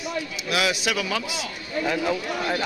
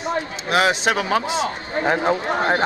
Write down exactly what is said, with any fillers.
Uh, seven months. And, uh, and